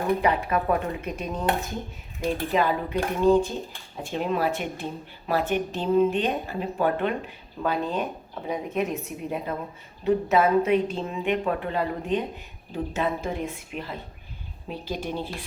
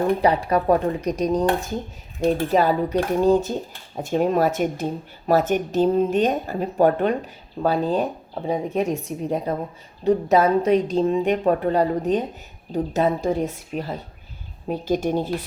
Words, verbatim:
আমি টাটকা পটল কেটে নিয়েছি, এদিকে আলু কেটে নিয়েছি। আজকে আমি মাছের ডিম মাছের ডিম দিয়ে আমি পটল বানিয়ে আপনাদেরকে রেসিপি দেখাবো। দুর্দান্ত এই ডিম দিয়ে পটল আলু দিয়ে দুর্দান্ত রেসিপি হয়। আমি কেটে নিয়েছি